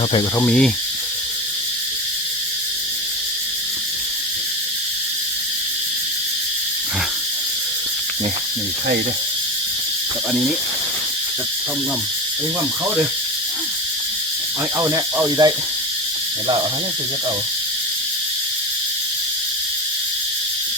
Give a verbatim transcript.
ถ้าแพงก็เท่ามีนี่มีไข่ด้วยกับอันนี้นี่จะต้มงำอันนี้งำเขาเลยเอาเอาเนี่ยเอาอีกได้เดี๋ยวเราเอาให้เนี่ยจะเอา